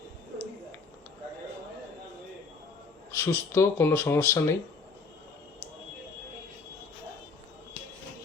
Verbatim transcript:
সুস্থ, কোনো সমস্যা নেই।